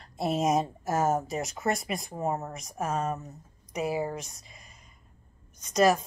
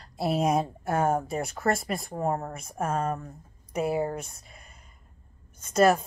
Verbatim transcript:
And uh, there's Christmas warmers. Um, there's stuff